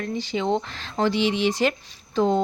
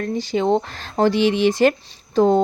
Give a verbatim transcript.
সেও দিয়ে দিয়েছে। তো